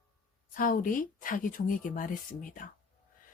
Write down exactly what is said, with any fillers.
사울이 자기 종에게 말했습니다.